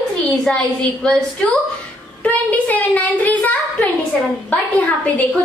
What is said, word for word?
Three is equals to twenty seven, nine three जा twenty seven. But यहाँ पे देखो